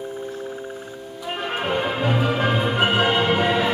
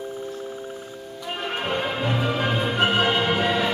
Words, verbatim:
(no speech)